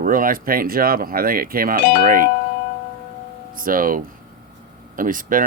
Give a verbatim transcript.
Real nice paint job. I think it came out great. So let me spin it.